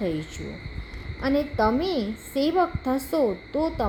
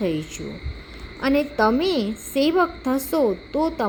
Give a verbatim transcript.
થઈશું અને તમે સેવક થશો તો